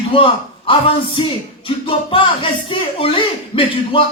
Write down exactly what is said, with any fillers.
dois avancer. Tu ne dois pas rester au lait, mais tu dois